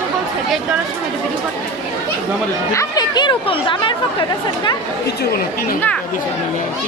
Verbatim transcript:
বলছে গেট ধরার সময় ভিডিও করতে আপনি কিরকম জামাইয়ের পক্ষে গেছেন না কিছু না